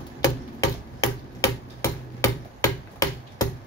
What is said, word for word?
(no speech)